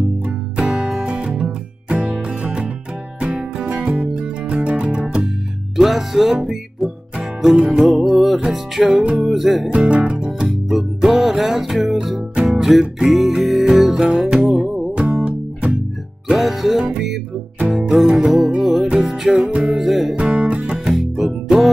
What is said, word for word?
Bless the people the Lord has chosen, the Lord has chosen to be His own. Bless the people the Lord has chosen, the Lord